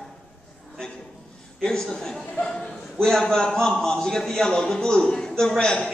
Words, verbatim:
Thank you. Here's the thing. We have uh, pom-poms. You get the yellow, the blue, the red.